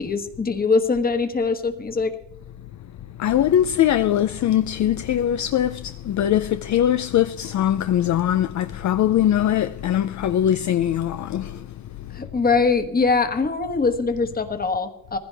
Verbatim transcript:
Do you listen to any Taylor Swift music? I wouldn't say I listen to Taylor Swift, but if a Taylor Swift song comes on, I probably know it, and I'm probably singing along. Right, yeah, I don't really listen to her stuff at all. Uh,